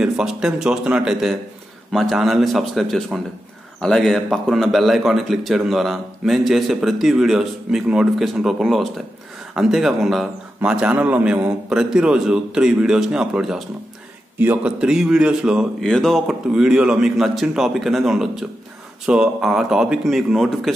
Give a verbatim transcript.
మీరు first time చూస్తున్నట్టయితే మా ఛానల్ని సబ్స్క్రైబ్ చేసుకోండి. అలాగే పక్కనున్న బెల్ ఐకాన్ని క్లిక్ చేయడం ద్వారా మేము చేసే ప్రతి వీడియోస్ మీకు నోటిఫికేషన్ రూపంలో వస్తాయి. అంతేకాకుండా మా ఛానల్లో మేము ప్రతిరోజు త్రీ వీడియోస్ని అప్లోడ్ చేస్తున్నాం. ఈ యొక్క త్రీ వీడియోస్లో ఏదో ఒక వీడియోలో మీకు నచ్చిన టాపిక్ అనేది ఉండొచ్చు. సో ఆ టాపిక్ మీకు నోటిఫికేషన్